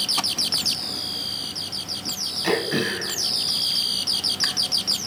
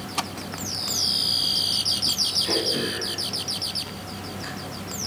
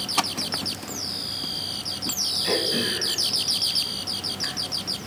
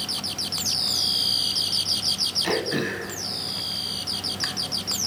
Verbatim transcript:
(no speech)